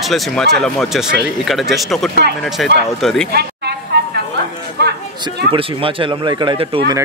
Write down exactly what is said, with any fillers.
ఇట్లా సింహాచలం వచ్చేస్తుంది. ఇక్కడ జస్ట్ ఒక టూ మినిట్స్ అయితే అవుతుంది. ఇప్పుడు సింహాచలంలో ఇక్కడైతే టూ మినిట్స్